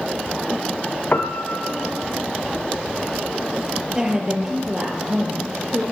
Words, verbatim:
There had been people at home who